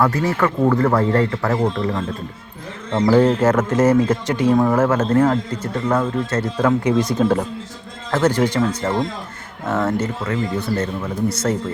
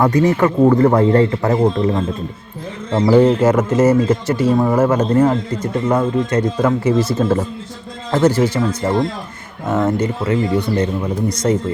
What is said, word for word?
അതിനേക്കാൾ കൂടുതൽ വൈഡായിട്ട് പല കോർട്ടുകളും കണ്ടിട്ടുണ്ട്. നമ്മൾ കേരളത്തിലെ മികച്ച ടീമുകളെ പലതിനും അടിച്ചിട്ടുള്ള ഒരു ചരിത്രം കെ ബി സിക്ക് ഉണ്ടല്ലോ. അത് പരിശോധിച്ചാൽ മനസ്സിലാവും. എൻ്റെ കയ്യിൽ കുറേ വീഡിയോസ് ഉണ്ടായിരുന്നു, പലതും മിസ്സായിപ്പോയി.